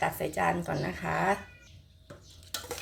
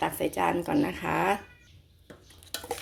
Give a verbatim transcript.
ตักใส่จานก่อนนะคะ